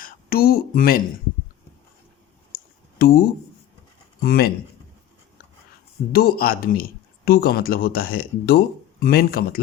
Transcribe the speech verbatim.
two main to main, दो आदमी, to का मतलब होता है दो, मेन का मतलब